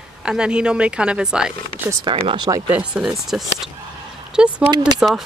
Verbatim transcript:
And then he normally kind of is like just very much like this, and it's just just wanders off